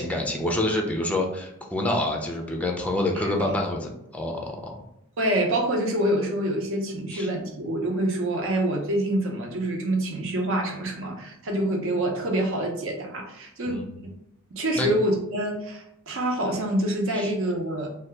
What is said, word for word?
感情。我说的是，比如说苦恼啊，就是比如跟朋友的磕磕绊绊或者怎么。哦哦会，包括就是我有时候有一些情绪问题，我就会说，哎，我最近怎么就是这么情绪化，什么什么，他就会给我特别好的解答。就哦，嗯，确那实，我觉得他好像就是在这个